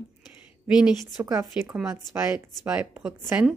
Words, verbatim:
wenig Zucker, vier Komma zweiundzwanzig Prozent.